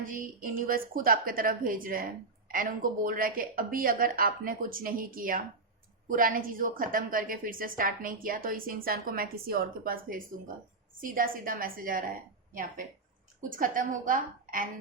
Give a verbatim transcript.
जी universe खुद आपके तरफ भेज रहे हैं एंड उनको बोल रहा है कि अभी अगर आपने कुछ नहीं किया, पुराने चीज़ों को ख़त्म करके फिर से स्टार्ट नहीं किया, तो इस इंसान को मैं किसी और के पास भेज दूंगा। सीधा सीधा मैसेज आ रहा है यहाँ पे, कुछ ख़त्म होगा एंड